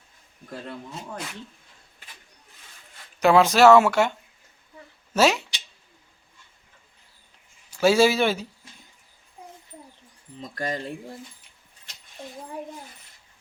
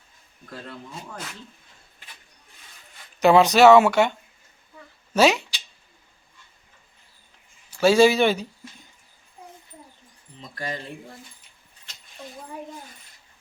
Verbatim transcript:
गरम हो जी તમારે શું આવો મકા નહીં લઈ જવી જોઈએ હતી મકાઈ લઈ જવાની